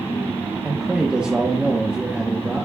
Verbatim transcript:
and pray it as well. We know if you're having